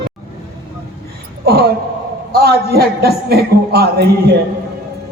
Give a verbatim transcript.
और आज यह डसने को आ रही है।